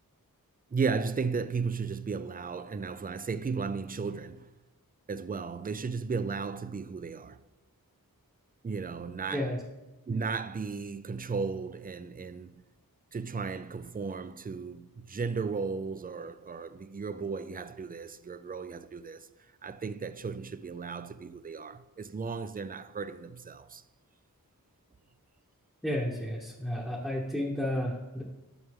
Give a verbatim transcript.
Yeah, I just think that people should just be allowed, and now when I say people, I mean children as well. They should just be allowed to be who they are. You know, not Yeah. not be controlled and and to try and conform to gender roles, or or you're a boy, you have to do this. You're a girl, you have to do this. I think that children should be allowed to be who they are, as long as they're not hurting themselves. Yes, yes. Uh, I I think that